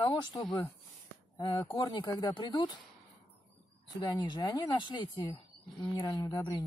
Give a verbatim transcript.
того, чтобы корни, когда придут сюда ниже, они нашли эти минеральные удобрения.